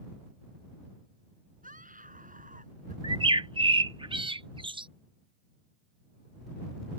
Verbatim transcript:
(no speech)